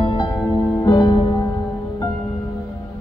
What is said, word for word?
(no speech)